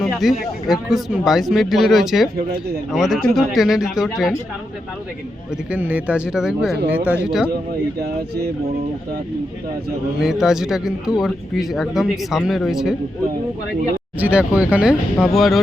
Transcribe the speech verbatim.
অবধি একুশ বাইশ মিনিট ডিলে রয়েছে। আমাদের কিন্তু ট্রেনের দ্বিতীয় ট্রেন। ওইদিকে নেতাজিটা দেখবে, নেতাজিটা নেতাজিটা কিন্তু ওর পিছ একদম সামনে রয়েছে। জি দেখো এখানে ভাবুয়া রোড